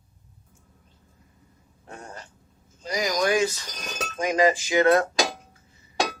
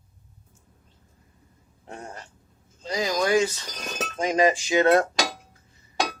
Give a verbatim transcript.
Uh, anyways, clean that shit up.